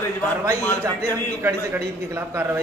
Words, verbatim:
भाई चाहते हैं हम कि कड़ी से कड़ी इनके खिलाफ कार्रवाई